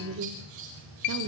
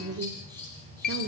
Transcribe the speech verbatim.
Hell no.